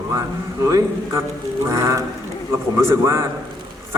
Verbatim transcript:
ว่าเฮ้ยก็นะฮะแล้วผมรู้สึกว่าแฟ